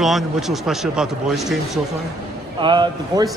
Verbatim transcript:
What's so special about the boys team so far? Uh, the boys